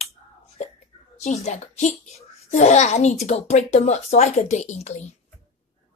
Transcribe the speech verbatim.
She's like, he, I need to go break them up so I could date Inkling.